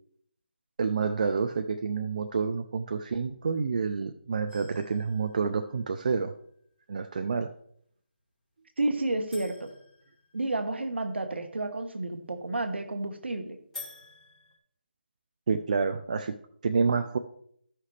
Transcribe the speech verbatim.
El Mazda dos, el que tiene un motor uno punto cinco y el Mazda tres tiene un motor dos punto cero, si no estoy mal. Sí, sí, es cierto. Digamos, el Mazda tres te va a consumir un poco más de combustible. Sí, claro, así tiene más